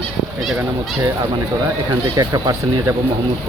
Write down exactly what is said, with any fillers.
এই জায়গার নাম হচ্ছে আরমানিটোলা। এখান থেকে একটা পার্সেল নিয়ে যাব মোহাম্মদপুর।